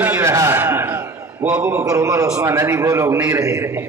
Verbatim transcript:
नहीं रहा, वो अबू बकर उमर उस्मान अली वो लोग नहीं रहे।